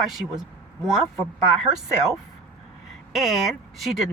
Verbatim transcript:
like she was one for by herself, and she did